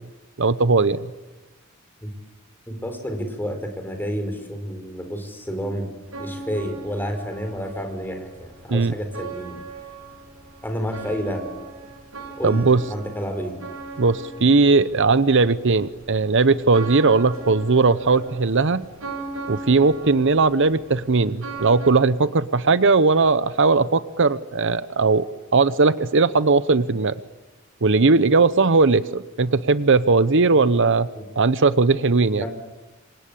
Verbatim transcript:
لو انت فاضي يعني. انت اصلا جيت في وقتك، انا جاي من الشغل، بص اللي هو مش فايق ولا عارف انام ولا عارف اعمل اي حاجه، عاوز حاجه امم تسليني. انا معاك في اي لعبه. قول طب لي بص عندك العاب ايه؟ بص في عندي لعبتين، آه، لعبة فوازير اقول لك فزورة وتحاول تحلها، وفي ممكن نلعب لعبة تخمين لو كل واحد يفكر في حاجة وانا احاول افكر، آه، او اقعد اسألك اسئلة لحد ما اوصل اللي في دماغي، واللي يجيب الإجابة الصح هو اللي يكسب. انت تحب فوازير ولا؟ عندي شوية فوازير حلوين يعني.